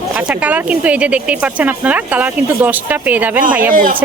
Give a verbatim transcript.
আচ্ছা, কালার কিন্তু এই যে দেখতেই পাচ্ছেন আপনারা, কালার কিন্তু দশটা পেয়ে যাবেন ভাইয়া বলছে।